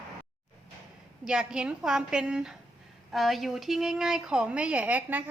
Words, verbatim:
อยากเห็นความเป็นเอ่ออยู่ที่ง่ายๆของแม่ใหญ่แอ๊กนะคะ